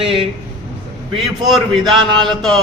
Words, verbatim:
P four విధానాలతో